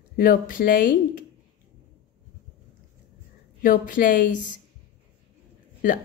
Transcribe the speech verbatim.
lo playing, lo plays, lo